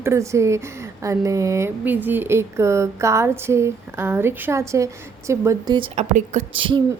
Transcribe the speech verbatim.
scooter છે અને બીજી એક કાર છે, રિક્ષા છે, જે બધી જ આપણી કચ્છી